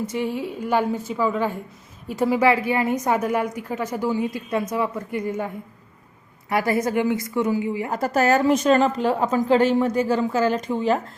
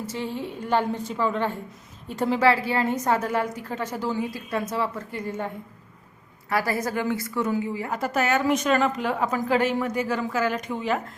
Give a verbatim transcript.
ही लाल मिरची पावडर आहे. इथं मी बॅडगी आणि साधं लाल तिखट अशा दोन्ही तिखटांचा वापर केलेला आहे. आता हे सगळं मिक्स करून घेऊया. आता तयार मिश्रण आपलं आपण कढईमध्ये गरम करायला ठेवूया.